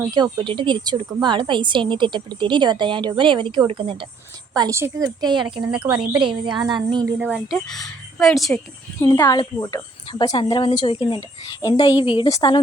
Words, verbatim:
നോക്കി ഒപ്പിട്ടിട്ട് തിരിച്ചു കൊടുക്കുമ്പോൾ ആൾ പൈസ എണ്ണി തിട്ടപ്പെടുത്തിയിട്ട് ഇരുപത്തയ്യായിരം രൂപ രേവതിക്ക് കൊടുക്കുന്നുണ്ട്. പലിശയ്ക്ക് കൃത്യമായി അടയ്ക്കണം എന്നൊക്കെ പറയുമ്പോൾ രേവതി ആ നന്ദി ഉണ്ടെന്ന് പറഞ്ഞിട്ട് മേടിച്ച് വെക്കും. എന്നിട്ട് ആൾ പോകട്ടോ. അപ്പോൾ ചന്ദ്രൻ വന്ന് ചോദിക്കുന്നുണ്ട്, എന്താ ഈ വീട് സ്ഥലം